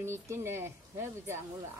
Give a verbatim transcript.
你今天还不讲我了。